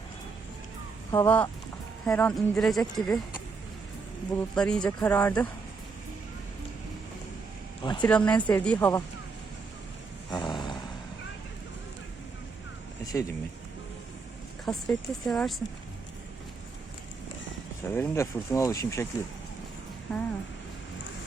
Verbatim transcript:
Hava her an indirecek gibi. Bulutlar iyice karardı. Oh. Atilla'nın en sevdiği hava. Ah. Ne sevdin mi? Kasvetli seversin. Severim de fırtınalı, şimşekli. Ha.